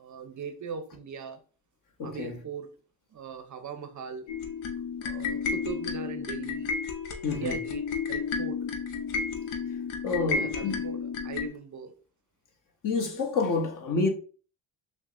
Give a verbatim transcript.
uh, Gateway of India, Amer Okay. Fort, uh, Hawa Mahal, uh, Qutub Minar in Delhi, India Hmm. Gate, Red Fort. Yeah, Oh, that's what I remember. you spoke about Amir